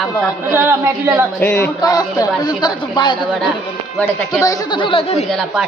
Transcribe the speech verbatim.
material